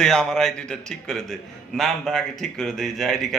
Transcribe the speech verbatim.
আমার আইডিটা ঠিক করে দে, নামটা আগে ঠিক করে দে যে আইডি